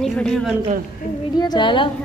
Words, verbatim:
Video बंद करो। Video चलो।